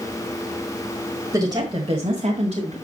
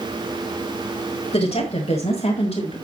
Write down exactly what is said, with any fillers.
The detective business happened to